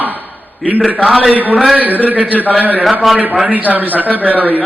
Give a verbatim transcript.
இன்று காலை கூட எதிர்க்கட்சி தலைவர் எடப்பாடி பழனிசாமி சட்டப்பேரவையில்